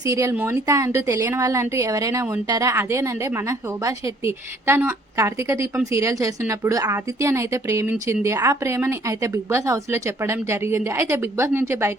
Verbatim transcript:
Serial Monitha అంటూ తెలియని వాళ్ళంటూ ఎవరైనా ఉంటారా? అదేనంటే మన శోభా శెట్టి. తను కార్తీక దీపం సీరియల్ చేస్తున్నప్పుడు ఆదిత్యని అయితే ప్రేమించింది. ఆ ప్రేమని అయితే బిగ్ బాస్ హౌస్లో చెప్పడం జరిగింది. అయితే బిగ్ బాస్ నుంచి బయట